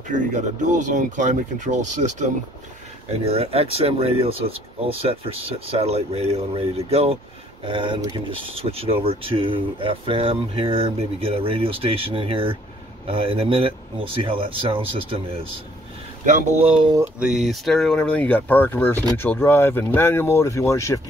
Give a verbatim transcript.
Here you got a dual zone climate control system and your X M radio, so it's all set for satellite radio and ready to go. And we can just switch it over to F M here, maybe get a radio station in here uh, in a minute, and we'll see how that sound system is. Down below the stereo and everything, you got power converter, neutral drive, and manual mode if you want to shift